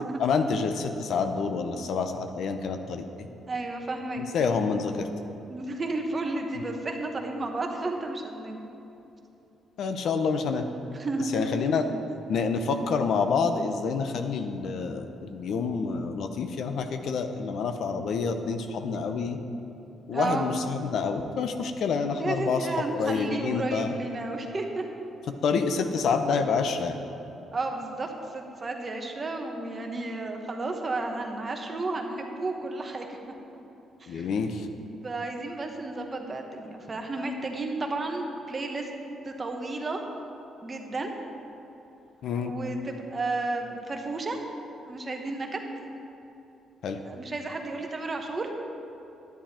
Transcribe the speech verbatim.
ما انتج الست ساعات دول ولا السبع ساعات ايا كان الطريق. ايوه فاهمك. انساهم من ذاكرتي. زي الفل دي، بس احنا طالعين مع بعض فانت مش هننام. ان شاء الله مش هنام، بس يعني خلينا ن- نفكر مع بعض ازاي نخلي ال- اليوم لطيف. يعني احنا كده كده اللي معانا في العربية اتنين صحابنا قوي وواحد مش اه صاحبنا قوي، فمش مشكلة يعني احنا أربعة صحاب هنخليه قريبين، قريب لينا أوي. ففي الطريق ست ساعات ده هيبقى عشرة يعني. اه بالظبط، ست ساعات دي عشرة، ويعني خلاص هنعاشره وهنحبه كل حاجة. جميل. فعايزين بس نظبط بقى الدنيا، فاحنا محتاجين طبعا بلاي ليست طويلة جدا، مم. وتبقى فرفوشة، مش عايزين نكت، حلو. مش عايزة حد يقول لي تامر عاشور.